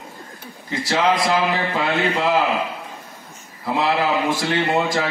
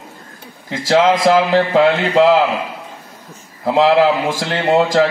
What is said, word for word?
कि चार साल में पहली बार हमारा मुस्लिम हो चाहे